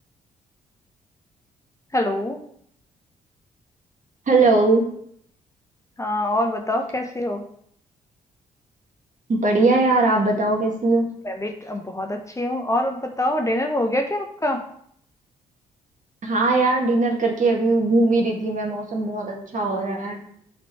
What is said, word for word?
Hello. Hello. हाँ, और बताओ कैसी हो। बढ़िया यार, आप बताओ कैसी हो। मैं भी बहुत अच्छी हूँ। और बताओ, डिनर हो गया क्या आपका। हाँ यार, डिनर करके अभी घूम ही रही थी मैं। मौसम बहुत अच्छा हो रहा है।